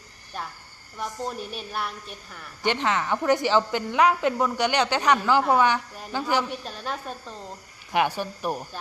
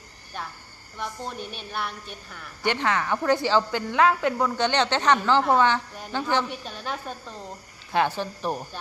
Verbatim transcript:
จ้ะแต่ว่าปูนี่เน้นล่างเจ็ดหาเจ็ดหาเอาผู้ใดสิเอาเป็นล่างเป็นบนก็แล้วแต่ท่านเนาะเพราะว่านั่นคือพิจารณาส่วนตัวค่ะส่วนตัว